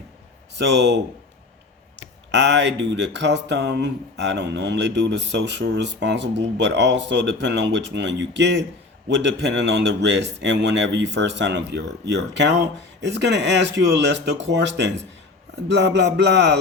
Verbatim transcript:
So I do the custom. I don't normally do the social responsible, but also depending on which one you get, would depending on the risk. And whenever you first sign up your, your account, it's going to ask you a list of questions. Blah, blah, blah.